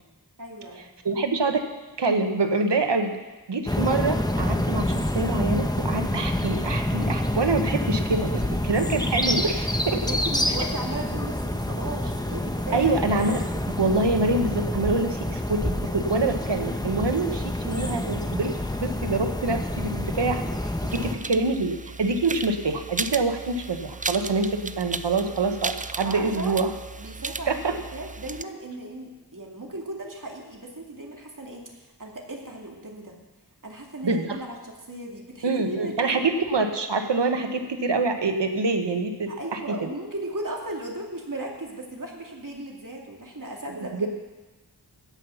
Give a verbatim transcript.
ايوه. ما باحبش أقعد أتكلم، بابقى متضايقة أوي. جيت في مرة قعدت مع شخصية معينة وقعدت أحكي، أحكي، أحكي، وأنا ما باحبش كده، بس الكلام كان حلو. وانت عماله تقولي ما تستخسرهاش أيوه أنا وتتكلمي. عمالة والله يا مريم بالضبط عمالة أقول لنفسي اسكتي، اسكتي وأنا باتكلم، المهم مشيت يوميها وفضلت فضلت ضربت نفسي بالسلاح. أنتِ بتتكلمي ليه؟ أديكِ مش مرتاحة، أديكِ روّحتِ مش مرتاحة، خلاص هنمسك الزن، خلاص، خلاص عدّى لا بس هو أسبوع. بيتصرف عليكي اوقات دايما ان ان يعني ممكن يكون ده مش حقيقي، بس انت دايما حاسه ان ايه، انا تقلت على اللي قدامي ده، انا حاسه ان انا تقيله بالضبط. على الشخصيه دي، بتحسي إمم، إمم، أنا كده. حكيت too much عارفة اللي هو أنا حكيت كتير أوي ع آآ ليه يعني ليه ت أحكي ايوه، كده؟ وممكن يكون اصلا اللي قدامك مش مركز، بس الواحد بيحب يجلد ذاته، احنا اساتذه بجد. بالضبط.